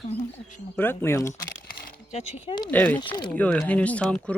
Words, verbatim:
Hı hı, Bırakmıyor mu? Ya çekerim. Evet. Yok yok henüz tam kuru.